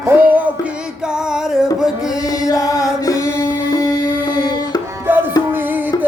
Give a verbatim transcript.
ਉਹ ਕੀ ਕਾਰ ਫਕੀਰਾਂ ਦੀ